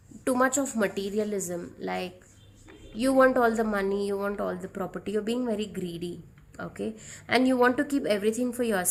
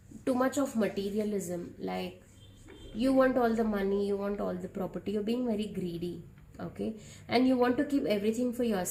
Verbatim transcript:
too much of materialism, like you want all the money, you want all the property, you're being very greedy, okay, and you want to keep everything for yourself.